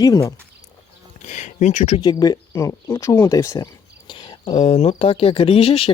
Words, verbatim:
рівно. Він чуть-чуть якби, ну, чугун та й все. Ну так як ріжеш,